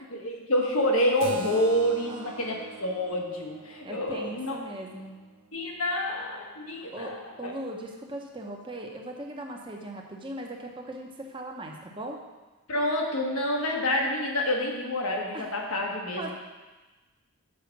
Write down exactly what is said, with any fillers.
Que eu chorei horrores naquele episódio. É eu, tenso não... mesmo. Nina, Nina. Ô, ô Lu, desculpa te interromper. Eu vou ter que dar uma saidinha rapidinho, mas daqui a pouco a gente se fala mais, tá bom? Pronto, não, verdade, menina. Eu nem vi o horário, já tá tarde mesmo.